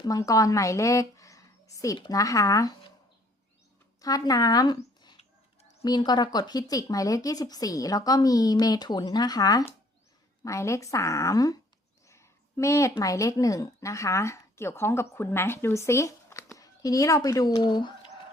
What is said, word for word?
มังกรหมายเลขสิบนะคะธาตุน้ำมีนกรกฎพิจิกหมายเลขยี่สิบสี่แล้วก็มีเมถุนนะคะหมายเลขสามเมษหมายเลขหนึ่งนะคะเกี่ยวข้องกับคุณไหมดูซิทีนี้เราไปดู